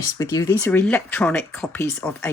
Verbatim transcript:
with you. These are electronic copies of